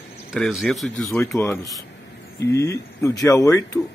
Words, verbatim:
trezentos e dezoito anos. E no dia oito